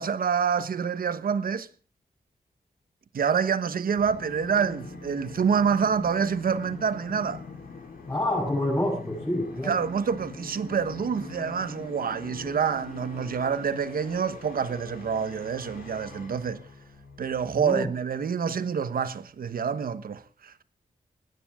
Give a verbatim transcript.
a las sidrerías grandes, que ahora ya no se lleva, pero era el, el zumo de manzana todavía sin fermentar ni nada. Ah, como el mosto, sí. Claro, claro el mosto, pero que es súper dulce, además, guay. Y eso era, nos, nos llevaron de pequeños, pocas veces he probado yo de eso, ya desde entonces. Pero joder, me bebí no sé ni los vasos, decía, dame otro.